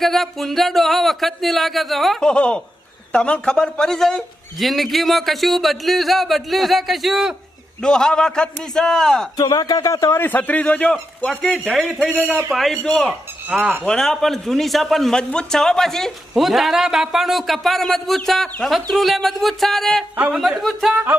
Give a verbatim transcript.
કદા પુંજા ડોહા વખત ની લાગે છે હો તમને ખબર પડી જાય જિંદગી માં કશું બદલ્યું છે બદલ્યું છે કશું ડોહા વખત ની છે ચોમા કાકા તમારી છત્રી જોજો બાકી ઢળી થઈ જાય પાઇપ જો હા વણા પણ જૂની છે પણ મજબૂત છે હો પાછી હું તારા બાપાનું કપાર મજબૂત છે શત્રુ લે મજબૂત છે રે મજબૂત છે